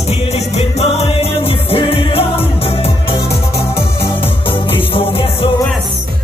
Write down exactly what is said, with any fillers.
spiel nicht mit meinen Gefühlen. Ich vergesse es.